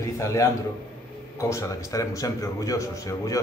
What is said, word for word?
Dice a Leandro, cousa da que estaremos sempre orgullosos e orgullosos,